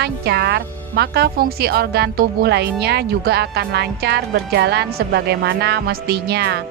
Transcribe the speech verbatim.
lancar, maka fungsi organ tubuh lainnya juga akan lancar berjalan sebagaimana mestinya.